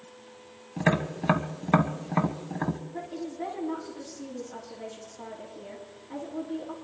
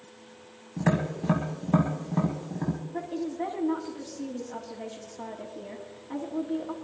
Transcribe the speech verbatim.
But it is better not to pursue these observations farther here, as it would be